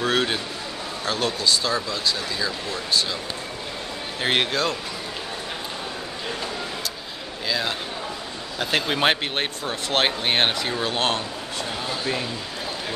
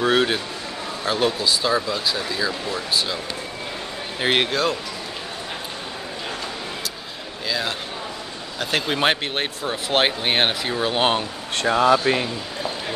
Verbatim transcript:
brewed in our local Starbucks at the airport. So there you go. Yeah, I think we might be late for a flight, Leanne, if you were along. Shopping.